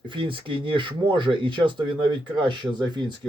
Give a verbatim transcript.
фінський, ніж може, і часто він навіть краще за фінський